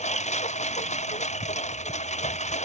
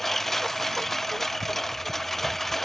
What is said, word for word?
(no speech)